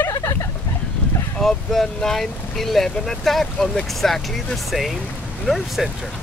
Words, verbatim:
of the nine eleven attack on exactly the same nerve center.